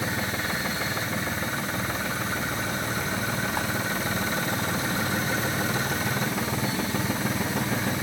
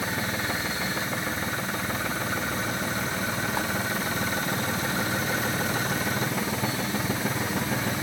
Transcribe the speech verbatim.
(no speech)